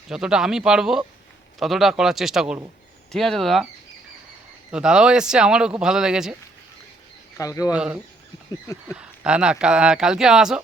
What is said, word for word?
যতটা আমি পারবো ততটা করার চেষ্টা করব। ঠিক আছে দাদা? তো দাদাও এসছে, আমারও খুব ভালো লেগেছে। কালকেও আসবো। না কালকে আসো,